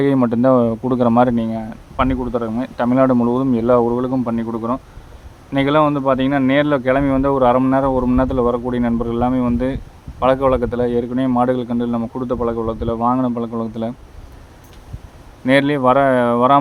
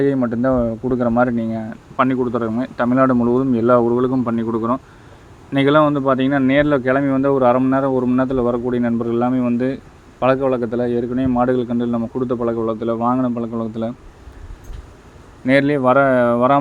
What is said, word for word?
மட்டும்தான் கொடுக்குற மாதிரி நீங்கள் பண்ணி கொடுத்துருங்க. தமிழ்நாடு முழுவதும் எல்லா ஊர்களுக்கும் பண்ணி கொடுக்குறோம். இன்றைக்கெல்லாம் வந்து பார்த்திங்கன்னா நேரில் கிளம்பி வந்து ஒரு அரை மணி நேரம் ஒரு மணி நேரத்தில் வரக்கூடிய நண்பர்கள் எல்லாமே வந்து பழக்க வழக்கத்தில் ஏற்கனவே மாடுகள் கன்று நம்ம கொடுத்த பழக்க வழக்கத்தில் வாங்கின பழக்க வழக்கத்தில் நேர்லேயே வர வராமல்